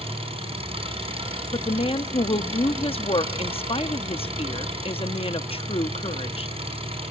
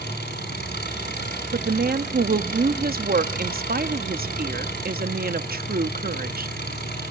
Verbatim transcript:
But the man who will do his work in spite of his fear is a man of true courage.